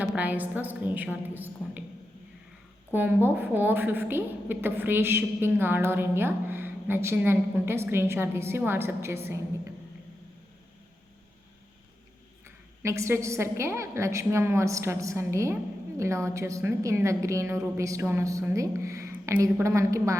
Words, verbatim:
ప్రైస్తో screen shot తీసుకోండి. Combo four fifty with free shipping all over India. నచ్చింది అనుకుంటే స్క్రీన్ షాట్ తీసి వాట్సాప్ చేసేయండి. నెక్స్ట్ వచ్చేసరికి లక్ష్మీ అమ్మవారి స్టడ్స్ అండి. ఇలా వచ్చేస్తుంది, కింద గ్రీన్ రూబీ స్టోన్ వస్తుంది. అండ్ ఇది కూడా మనకి